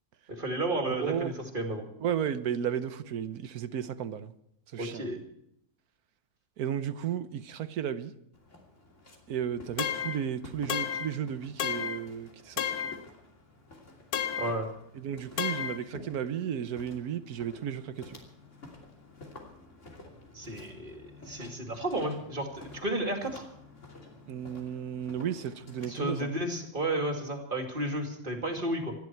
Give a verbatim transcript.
Il fallait l'avoir, En la, la gros, connaissance quand même avant. ouais, ouais, il bah, il l'avait de foutu. Il, il faisait payer cinquante balles, hein, ce Ok. chien. Et donc, du coup, il craquait la bille. Et euh, t'avais tous les, tous les jeux, tous les jeux de billes qui, euh, qui étaient sortis, tu vois. Ouais. Et donc, du coup, il m'avait craqué ma bille et j'avais une bille, puis j'avais tous les jeux craqués dessus. C'est c'est c'est de la frappe en vrai. Genre, t- tu connais le R quatre? Hmm, oui, c'est le truc de Sur Nintendo, ça. D D S? Ouais, ouais, c'est ça. Avec tous les jeux. T'avais pas sur Wii quoi.